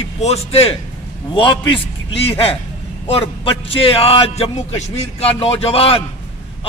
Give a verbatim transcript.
पोस्टें वापिस ली है और बच्चे आज जम्मू कश्मीर का नौजवान